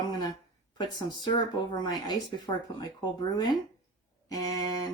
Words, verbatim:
I'm going to put some syrup over my ice before I put my cold brew in. And